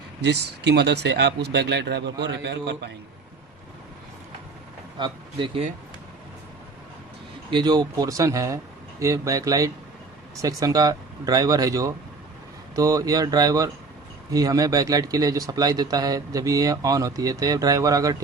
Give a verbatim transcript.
जिसकी मदद से आप उस बैकलाइट ड्राइवर को रिपेयर कर पाएंगे। आप देखिए ये जो पोर्शन है ये बैकलाइट सेक्शन का ड्राइवर है जो, तो यह ड्राइवर ही हमें बैकलाइट के लिए जो सप्लाई देता है जब ये ऑन होती है। तो ये ड्राइवर अगर